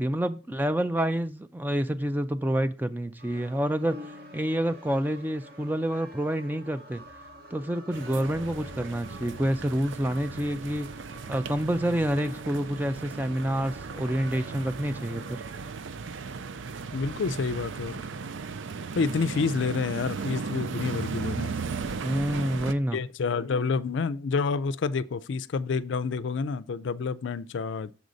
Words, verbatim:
ये मतलब level wise ये सब चीजें तो प्रोवाइड करनी चाहिए। और अगर ये अगर कॉलेज स्कूल वाले अगर प्रोवाइड नहीं करते तो फिर कुछ गवर्नमेंट को कुछ करना चाहिए, कोई ऐसे रूल्स लाने चाहिए कि कंपलसरी हर एक स्कूल को कुछ ऐसे सेमिनार्स ओरिएंटेशन रखने चाहिए फिर। बिल्कुल सही बात है। तो इतनी फीस ले रहे हैं यार, फीस तो दुनिया भर की लोग। हम्म वही ना। ये चार डेवलपमेंट, जब आप उसका देखो फीस का ब्रेकडाउन देखोगे ना, तो डेवलपमेंट चार्ज,